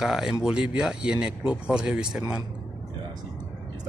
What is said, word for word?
acá en Bolivia y en el club Jorge Wisterman.